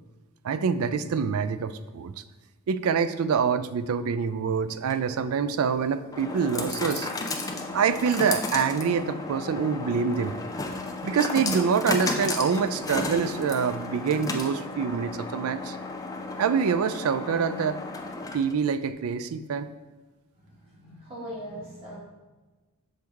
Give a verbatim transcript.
I think that is the magic of sports. It connects to the arts without any words, and uh, sometimes uh, when a people loses, I feel the angry at the person who blame them because they do not understand how much struggle is uh, behind those few minutes of the match. Have you ever shouted at the T V like a crazy fan? Oh yes, uh,